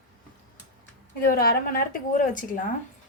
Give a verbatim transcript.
இது ஒரு அரை மணி நேரத்துக்கு ஊற வச்சுக்கலாம்.